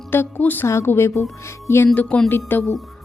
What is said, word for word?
ಉದ್ದಕ್ಕೂ ಸಾಗುವೆವು ಎಂದುಕೊಂಡಿದ್ದವು.